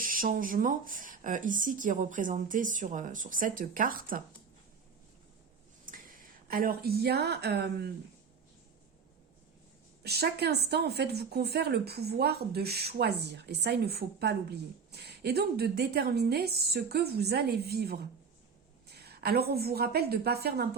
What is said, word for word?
changement euh, ici qui est représenté sur, euh, sur cette carte. Alors, il y a... Euh, chaque instant, en fait, vous confère le pouvoir de choisir. Et ça, il ne faut pas l'oublier. Et donc, de déterminer ce que vous allez vivre. Alors, on vous rappelle de ne pas faire n'importe